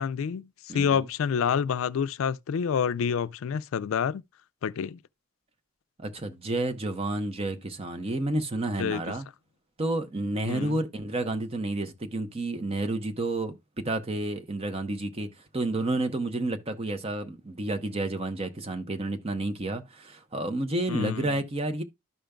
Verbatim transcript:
गांधी, सी हम्म, option Lal Bahadur Shastri और D option है सरदार पटेल। अच्छा, जय जवान जय किसान, ये मैंने सुना है जय नारा। किसान। तो नेहरू हम्म। और इंदिरा गांधी तो नहीं दे सकते, क्योंकि नेहरू जी तो पिता थे इंदिरा गांधी जी के। तो इन दोनों ने तो मुझे नहीं लगता कोई ऐसा दिया कि जय जवान जय किसान पे, इन्होंने इतना नहीं किया। अ, मुझे लग रहा हम्म। है कि यार ये